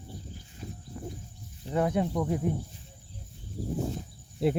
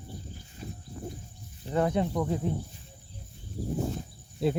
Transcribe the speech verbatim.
Grabe siyang pogi din. Eh,